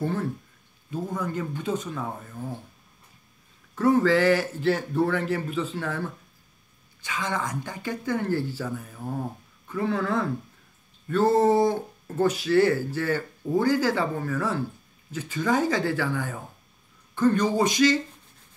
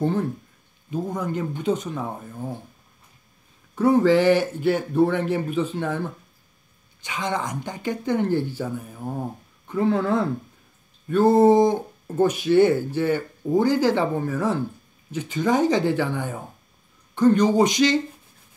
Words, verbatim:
보면 노란 게 묻어서 나와요. 그럼 왜 이게 노란 게 묻어서 나오면 잘 안 닦였다는 얘기잖아요. 그러면은 요것이 이제 오래되다 보면은 이제 드라이가 되잖아요. 그럼 요것이